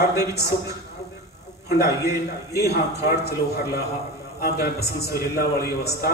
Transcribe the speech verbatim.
दे विच सुख हंडाइए ये हाँ खाड़ चलो हर लाहा आ गए बसंत सुहेला वाली अवस्था।